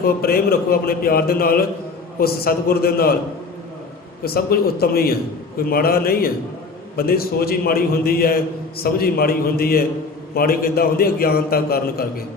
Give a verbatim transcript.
ਪ੍ਰੇਮ ਰੱਖੋ ਆਪਣੇ ਪਿਆਰ ਦੇ ਨਾਲ ਉਸ ਸਤਿਗੁਰ ਦੇ ਨਾਲ। ਇਹ ਸਭ ਕੁਝ ਉੱਤਮ ਹੀ ਹੈ, ਕੋਈ ਮਾੜਾ ਨਹੀਂ ਹੈ। ਬੰਦੇ ਦੀ ਸੋਚ ਹੀ ਮਾੜੀ ਹੁੰਦੀ ਹੈ, ਸਮਝ ਹੀ ਮਾੜੀ ਹੁੰਦੀ ਹੈ। ਮਾੜੀ ਕਿੱਦਾਂ ਹੁੰਦੀ ਹੈ? ਅਗਿਆਨਤਾ ਕਾਰਨ ਕਰਕੇ।